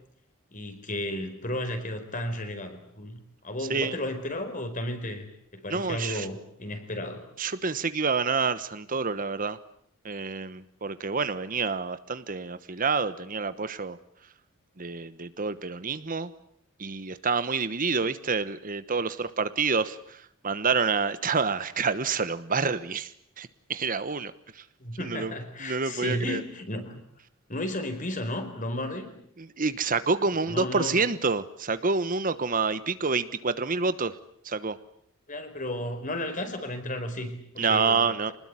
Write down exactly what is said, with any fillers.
y que el Pro haya quedado tan relegado. ¿A vos, vos te Sí. lo esperabas o también te, te No, pareció yo, algo inesperado? yo pensé que iba a ganar Santoro, la verdad. Eh, porque bueno, venía bastante afilado, tenía el apoyo de, de todo el peronismo y estaba muy dividido, ¿viste? El- eh, todos los otros partidos mandaron a... Estaba Caruso Lombardi, era uno. Yo no lo, no lo podía creer. Sí, no, no hizo ni piso, ¿no? Lombardi. Y sacó como un dos No, por no, ciento sacó un uno coma y pico, veinticuatro mil votos, sacó. claro, pero no le alcanza para entrar o sí, No, porque no.